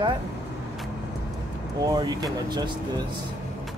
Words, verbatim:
that, or you can adjust this